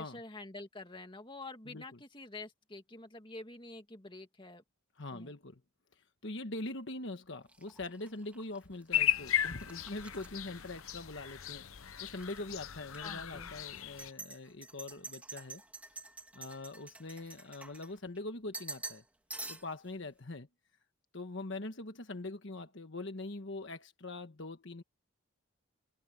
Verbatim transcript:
हाँ, pressure handle कर रहे हैं ना वो, और बिना बिल्कुल। किसी रेस्ट के, कि मतलब ये भी नहीं है कि ब्रेक है हाँ, उन्हें। बिल्कुल। तो ये डेली रूटीन है उसका, वो सैटरडे संडे को ही ऑफ मिलता है उसको। उसमें भी कोचिंग सेंटर एक्स्ट्रा बुला लेते हैं। वो संडे को भी आता है, मेरे साथ ओके। आता है अ अ, एक और बच्चा है अ, उसने अ, मतलब वो संडे को भी कोचिंग आता है, तो पास में ही रहता है। तो वो मैंने उनसे पूछा संडे को क्यों आते हो? बोले नहीं वो एक्स्ट्रा दो तीन